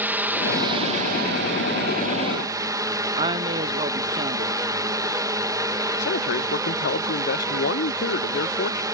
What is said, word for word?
I may as well be counted. Senators were compelled to invest one-third of their fortune